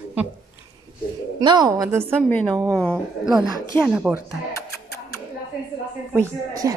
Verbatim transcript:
No, quando sta meno. Lola, chi è alla porta? Qui, chi è?